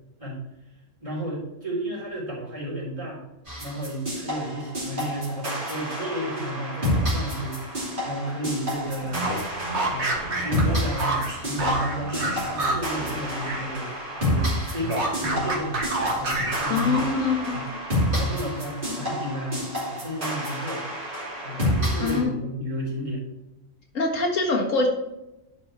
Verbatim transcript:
嗯，然后就因为它的岛还有点大，然后还有一些什么那些小岛，所以所有的地方都上去，然后可以这个如何讲，如何讲，这个嗯。那它这种过